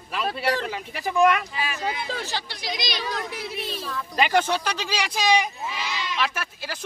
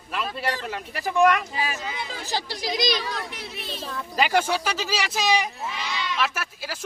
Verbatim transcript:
Round ফিগারে করলাম, ঠিক আছে বাবা? সত্তর ডিগ্রি দেখো, সত্তর ডিগ্রি আছে, অর্থাৎ এটা